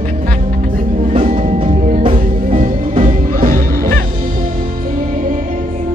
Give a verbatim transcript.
(no speech)